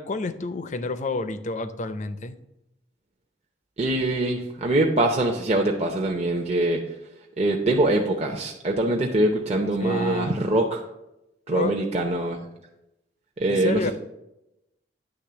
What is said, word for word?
¿Cuál es tu género favorito actualmente? Y a mí me pasa, no sé si a vos te pasa también, que eh, tengo épocas. Actualmente estoy escuchando más Sí. rock, rock ¿Rock? americano. ¿En Eh, no serio? sé,